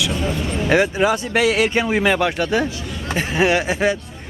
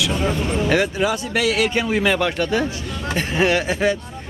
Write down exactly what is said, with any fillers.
Evet, Rasim Bey erken uyumaya başladı. Evet.